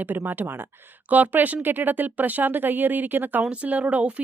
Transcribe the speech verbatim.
പെരുമാറ്റമാണ്. Corporation കെട്ടിടത്തിൽ Prashant കയ്യേറിയിരിക്കുന്ന കൗൺസിലറുടെ office